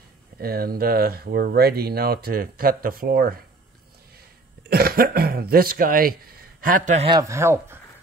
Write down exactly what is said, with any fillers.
And uh, we're ready now to cut the floor. This guy had to have help